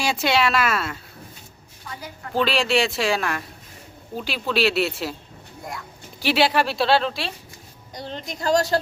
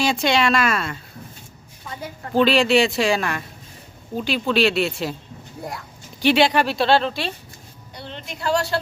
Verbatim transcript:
নিয়েছে আনা পুড়িয়ে দিয়েছে না রুটি পুড়িয়ে দিয়েছে কি দেখাবি তোরা রুটি রুটি খাওয়া